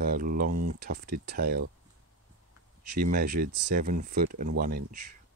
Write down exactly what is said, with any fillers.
her long tufted tail. She measured seven foot and one inch.